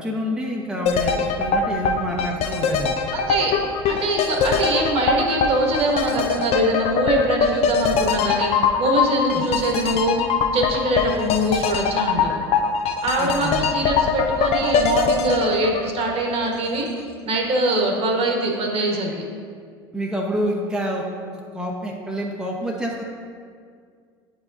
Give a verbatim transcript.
నుండి ఇంకా ఆవిడ ఇష్టమైనట్టు ఏదో ఒకటి మాట్లాడుతూ ఉంటది. అంతే. అంటే ఇంక అంటే ఏం మైండ్‌కి ఏం తోచదేమో నాకర్థం కాదు. ఏదైనా మూవీ ఎప్పుడైనా చూద్దాం అనుకున్నా గానీ, మూవీస్ ఎందుకు చూసేది నువ్వు? చర్చికి వెళ్ళినప్పుడు మూవీస్ చూడొచ్చా అంటారు. ఆవిడ మాత్రం సీరియల్స్ పెట్టుకొని మార్నింగ్ ఎనిమిదికి స్టార్ట్ అయిన టీవీ నైట్ పన్నెండు అయ్యిద్ది బంద్ మీకప్పుడు ఇంకా కోపం ఎక్కడ లేని కోపమొచ్చేస్తది.